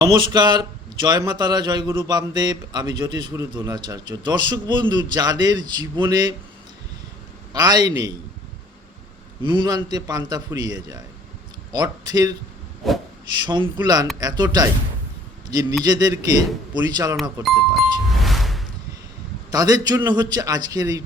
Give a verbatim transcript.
নমস্কার, জয় মা তারা, জয় গুরু বামদেব। আমি জ্যোতিষ গুরু দ্রোণাচার্য। দর্শক বন্ধু, যাদের জীবনে আয় নেই, নুন আনতে পান্তা ফুরিয়ে যায়, অর্থের সংকুলান এতটাই যে নিজেদেরকে পরিচালনা করতে পারছে, তাদের জন্য হচ্ছে আজকের এই